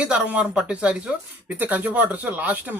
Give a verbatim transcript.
ధర్మవరం పట్టు saris with Kanchi borders. Last time